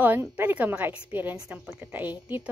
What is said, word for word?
on, pwede ka maka-experience ng pagtatae dito